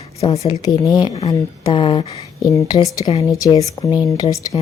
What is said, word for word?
so అసలు తినే అంత ఇంట్రెస్ట్ కానీ చేసుకునే ఇంట్రెస్ట్ కానీ